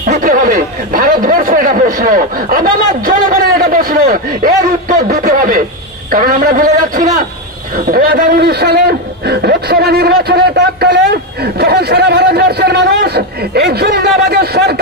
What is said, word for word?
দিতে হবে। ভারতবর্ষের এটা প্রশ্ন, আমার জনগণের এটা প্রশ্ন, এর উত্তর দিতে হবে। কারণ আমরা ভুলে যাচ্ছি না, দু হাজার উনিশ সালে লোকসভা নির্বাচনের প্রাককালে যখন সারা ভারতবর্ষের মানুষ এই জুলনাবাদের সরকার